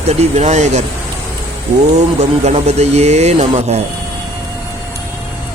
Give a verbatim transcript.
தடி விநாயகர். ஓம் கம் கணபதியே நமக.